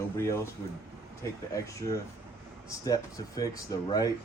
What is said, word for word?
Nobody else would take the extra step to fix the right